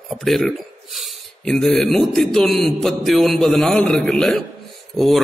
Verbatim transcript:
அப்படியே இருக்கட்டும். இந்த நூத்தி முப்பத்தி ஒன்பது நாள் இருக்குல்ல, ஒவ்வொரு